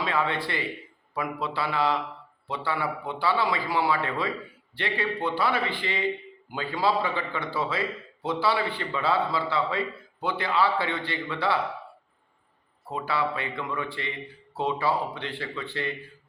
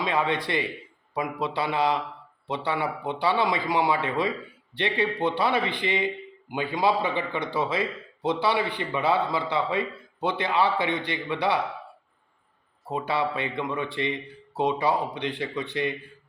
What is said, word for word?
સામે આવે છે, પણ પોતાના પોતાના પોતાના મહિમા માટે હોય. જે કંઈ પોતાના વિશે મહિમા પ્રગટ કરતો હોય, પોતાના વિશે બળાદ મરતા હોય, પોતે આ કર્યું છે કે બધા ખોટા પૈગંબરો છે, ખોટા ઉપદેશકો છે,